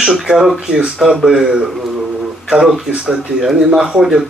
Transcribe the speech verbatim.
пишут короткие стабы, короткие статьи, они находят